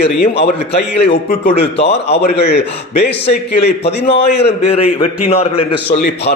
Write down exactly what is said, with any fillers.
அவர்கள் கையிலே ஒப்புக் கொடுத்தார். அவர்கள் பேசைக்கிலே பதினாயிரம் பேரை வெட்டினார்கள் என்று சொல்லி